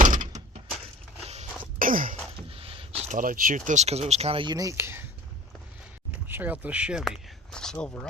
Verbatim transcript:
Just thought I'd shoot this because it was kind of unique. Check out this Chevy Silverado.